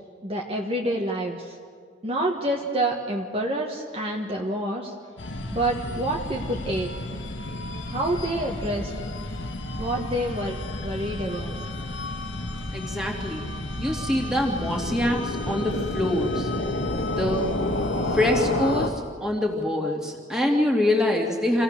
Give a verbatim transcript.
the everyday lives. Not just the emperors and the wars, but what people ate, how they dressed, what they were worried about. Exactly. You see the mosaics on the floors, the frescoes on the walls, and you realize they had